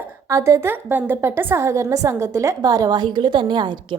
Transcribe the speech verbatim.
അതത് ബന്ധപ്പെട്ട സഹകരണ സംഘത്തിലെ ഭാരവാഹികൾ തന്നെ ആയിരിക്കും.